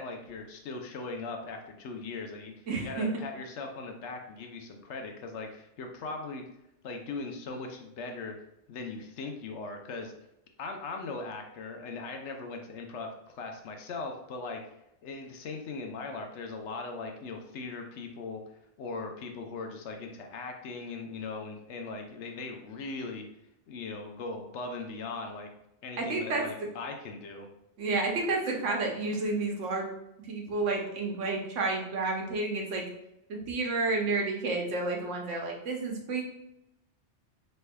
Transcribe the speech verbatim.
like you're still showing up after two years. Like you, you gotta pat yourself on the back and give you some credit because like you're probably like doing so much better than you think you are. Because I'm I'm no actor and I never went to improv class myself, but like it, the same thing in my life. There's a lot of like you know theater people or people who are just like into acting and you know and, and like they they really you know go above and beyond like I anything think that that's like the I can do. yeah, I think that's the crowd that usually these large people like in, like try gravitating. It's like the theater and nerdy kids are like the ones that are like, this is free